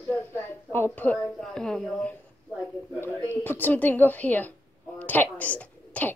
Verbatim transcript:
I'll put um, put something up here. Text.